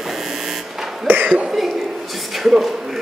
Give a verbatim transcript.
No, don't think it. Just go.